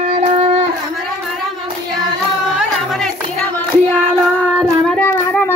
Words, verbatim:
రామ రామ రామ ఉయ్యాలో రామనే శ్రీరామ ఉయ్యాలో రామ రామ